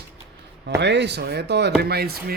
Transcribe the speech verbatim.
Okay, so ito, it reminds me